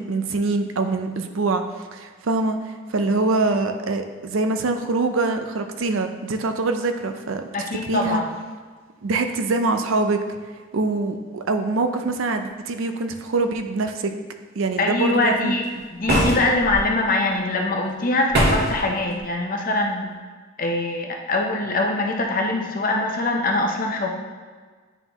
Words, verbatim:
من سنين او من اسبوع، فاهمه؟ فاللي هو زي مثلا خروجه خرجتيها دي تعتبر ذكرى، اكيد طبعا. ضحكتي ازاي مع اصحابك، و... او موقف مثلا عديتي بيه وكنت فخوره بيه بنفسك، يعني ده برضه ايوه دي دي دي بقى اللي معلمه معايا. يعني لما قلتيها افتكرت حاجات، يعني مثلا إيه، اول اول ما جيت اتعلم السواقه مثلا انا اصلا